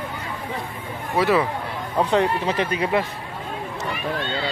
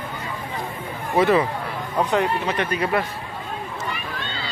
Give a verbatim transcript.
Oh tu. Apa itu macam tiga belas.